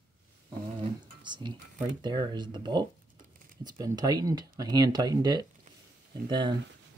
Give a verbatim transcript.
Um, see, right there is the bolt. It's been tightened. I hand tightened it, and then